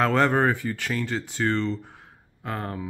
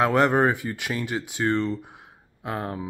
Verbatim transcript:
However, if you change it to um,